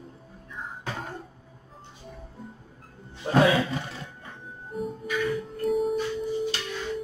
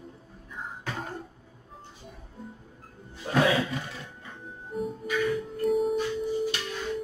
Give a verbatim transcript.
Bye.